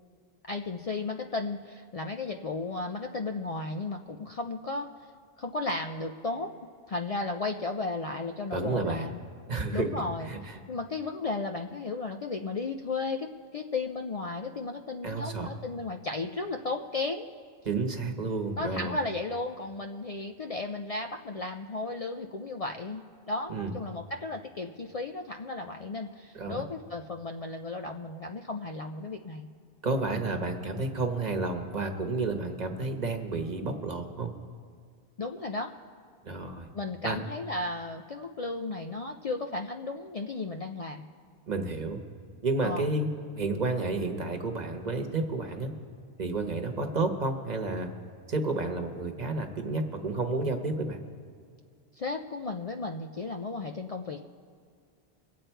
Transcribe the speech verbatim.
Agency marketing là mấy cái dịch vụ marketing bên ngoài nhưng mà cũng không có không có làm được tốt, thành ra là quay trở về lại là cho nội Cứng bộ rồi bạn. làm. Đúng rồi, nhưng mà cái vấn đề là bạn phải hiểu rồi là cái việc mà đi thuê cái cái team bên ngoài, cái team marketing, cái nhóm Outsource. marketing bên ngoài chạy rất là tốn kém. Chính xác luôn, Nói thẳng ra rồi. là vậy luôn, còn mình thì cứ đè mình ra bắt mình làm thôi, lương thì cũng như vậy. Đó, nói chung là Ừm. một cách rất là tiết kiệm chi phí, nói thẳng ra là vậy. Nên đối Rồi. với về phần mình, mình là người lao động mình cảm thấy không hài lòng với cái việc này. Có phải là bạn cảm thấy không hài lòng và cũng như là bạn cảm thấy đang bị bóc lột hông? Đúng rồi đó. Rồi, Mình cảm thấy à. là cái mức lương này nó chưa có phản ánh đúng những cái gì mình đang làm. Mình hiểu, nhưng mà cái Ờ. hiện quan hệ hiện tại của bạn với sếp của bạn á, thì quan hệ đó có tốt hông? Hay là sếp của bạn là một người khá là cứng nhắc và cũng không muốn giao tiếp với bạn? Sếp của mình với mình thì chỉ là mối quan hệ trên công việc.